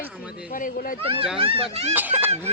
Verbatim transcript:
আমাদের জান পাখি